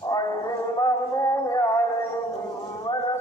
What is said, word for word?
غير المغضوب عليهم